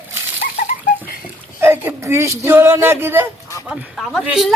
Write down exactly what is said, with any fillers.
বৃষ্টি হলো নাকি রে?